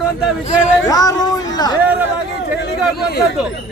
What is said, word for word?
ವಿಷಯ ಯಾರೂ ಇಲ್ಲ, ನೇರವಾಗಿ ಜೈಲಿಗೆ ಹಾಕುವಂಥದ್ದು.